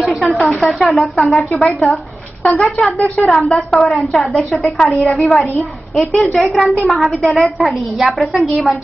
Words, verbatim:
शिक्षण संस्था चालक संघाची बैठक संघाचे अध्यक्ष रामदास पवार यांच्या अध्यक्षतेखाली रविवारी येथील जयक्रांती महाविद्यालयात झाली। या प्रसंगी